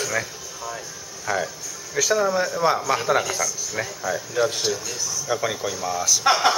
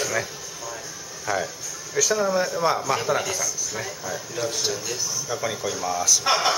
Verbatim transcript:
ですね。はい。はい。下の名前はまあ畑中さんですね。はい。じゃあ私学校に来います。